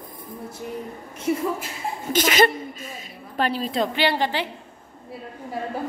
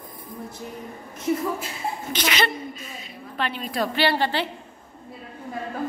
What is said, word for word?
पानी मीठो प्रियंका चाहिँ